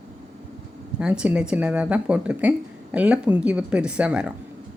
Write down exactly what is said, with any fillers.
நான் சின்ன சின்னதாக தான் போட்டிருக்கேன். நல்லா பொங்கி பெருசாக வரும்.